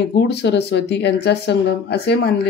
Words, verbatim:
गुढ सरस्वती यांचा संगम असे मानले